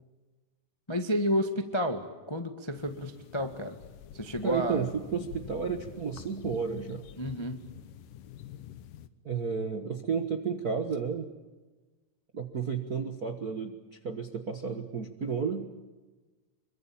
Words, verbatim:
Mas e aí o hospital? Quando que você foi pro hospital, cara? Você chegou ah, a... Então, fui pro hospital, era tipo umas cinco horas já. Uhum. É, eu fiquei um tempo em casa, né? Aproveitando o fato da dor de cabeça ter passado com dipirona.